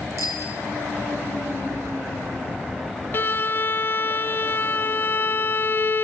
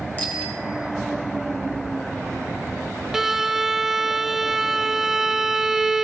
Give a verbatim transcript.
(no speech)